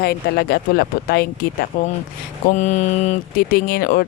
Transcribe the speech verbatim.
talaga at wala po tayong kita kung kung titingin or